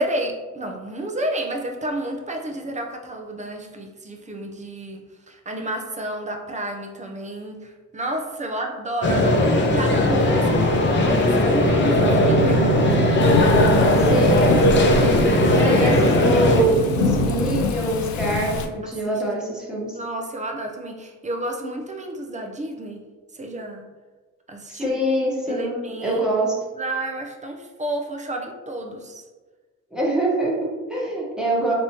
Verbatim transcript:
Zerei. Não, não zerei, mas deve estar muito perto de zerar o catálogo da Netflix, de filme de animação, da Prime também. Nossa, eu adoro. Eu adoro esses filmes. Nossa, eu adoro também. Eu gosto muito também dos da Disney. Você já assistiu? Sim, sim. Elemento. Eu gosto. Ah, eu acho tão fofo, eu choro em todos. Eu gosto.